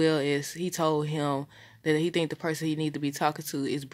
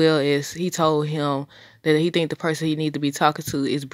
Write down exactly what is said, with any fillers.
Will is he told him that he think the person he need to be talking to is